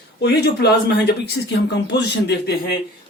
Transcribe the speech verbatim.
और ये जो प्लाज्मा है, जब इसकी हम कंपोजिशन देखते हैं